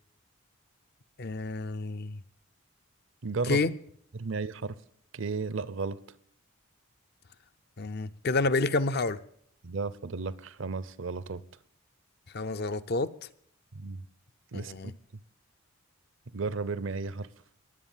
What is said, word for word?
آم، جرب. كي. ارمي اي حرف. كي، لا غلط. آم، كده انا بقالي كام محاولة؟ ده فاضل لك خمس غلطات. خمس غلطات. مم. لسه. آم، جرب ارمي اي حرف.